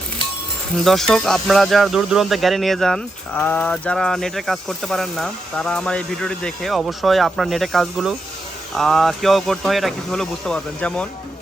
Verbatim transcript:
দর্শক, আপনারা যারা দূর দূরান্তে গাড়ি নিয়ে যান, যারা নেটের কাজ করতে পারেন না, তারা আমার এই ভিডিওটি দেখে অবশ্যই আপনার নেটের কাজগুলো কীভাবে করতে হয় এটা কিছু হলেও বুঝতে পারবেন। যেমন